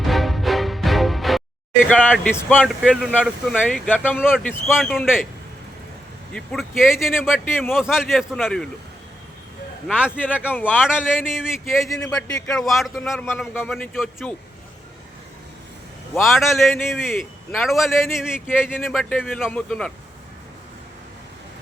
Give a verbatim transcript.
ఇక్కడ డిస్కౌంట్ పేర్లు నడుస్తున్నాయి. గతంలో డిస్కౌంట్ ఉండే, ఇప్పుడు కేజీని బట్టి మోసాలు చేస్తున్నారు వీళ్ళు. నాసి రకం వాడలేనివి కేజీని బట్టి ఇక్కడ వాడుతున్నారు, మనం గమనించవచ్చు. వాడలేనివి, నడవలేనివి కేజీని బట్టి వీళ్ళు అమ్ముతున్నారు.